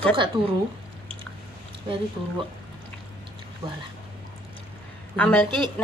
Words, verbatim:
kok gak turu berarti turu voilà amel ki